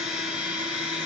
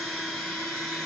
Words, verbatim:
(no speech)